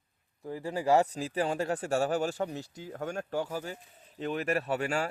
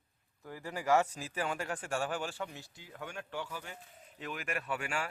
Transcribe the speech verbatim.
তো এই ধরনের গাছ নিতে আমাদের কাছে দাদাভাই বলে সব মিষ্টি হবে না, টক হবে, এই ওয়েদারে হবে না,